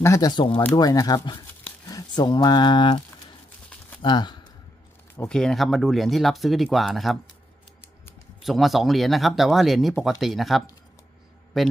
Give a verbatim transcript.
น่าจะส่งมาด้วยนะครับส่งมาอ่าโอเคนะครับมาดูเหรียญที่รับซื้อดีกว่านะครับส่งมาสองเหรียญนะครับแต่ว่าเหรียญนี้ปกตินะครับ